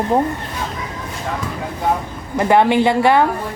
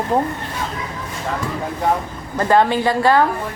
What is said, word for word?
Madaming langgam.